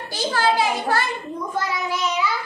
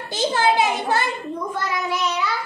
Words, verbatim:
T for telephone, U for umbrella.